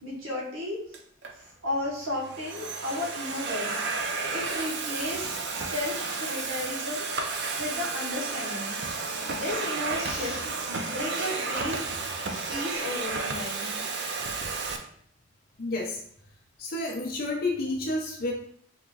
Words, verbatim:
maturity or soften our inner world. It replaces self-criticism with the understanding. This inner shift brings a deep peace over time. Yes. So maturity teaches with